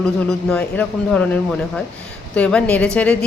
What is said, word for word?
হলুদ হলুদ নয় এরকম ধরনের মনে হয়। তো এবার নেড়ে চেড়ে